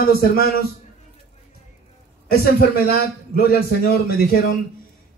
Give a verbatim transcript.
Hermanos, esa enfermedad, gloria al Señor, me dijeron